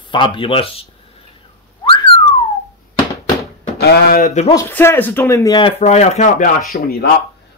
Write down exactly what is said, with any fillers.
fabulous. Uh, the roast potatoes are done in the air fryer. I can't be arsed showing you that.